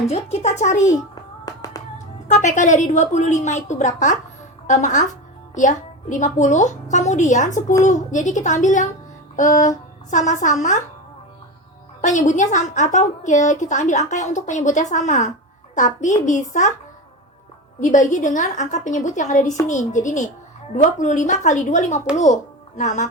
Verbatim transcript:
Lanjut kita cari K P K dari dua puluh lima itu berapa? Uh, maaf ya, lima puluh, kemudian sepuluh. Jadi kita ambil yang uh, sama-sama penyebutnya sama, atau kita ambil angka yang untuk penyebutnya sama, tapi bisa dibagi dengan angka penyebut yang ada di sini. Jadi nih, dua puluh lima kali dua, lima puluh. Nah,